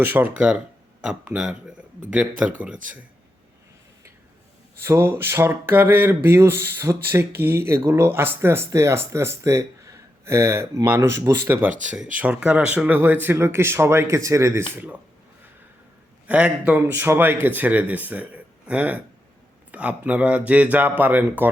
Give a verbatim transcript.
সরকার আপনার গ্রেপ্তার করেছে। সো সরকারের ভিউজ হচ্ছে কি, এগুলো আস্তে আস্তে আস্তে আস্তে মানুষ বুঝতে পারছে। সরকার আসলে হয়েছিল কি, সবাইকে ছেড়ে দিছিল, একদম সবাইকে ছেড়ে দিছে। হ্যাঁ, আপনারা যে যা পারেন